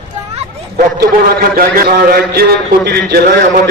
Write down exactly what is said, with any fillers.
বক্তব্য রাখার জায়গা রাজ্যের প্রতিটি জেলায় আমাদের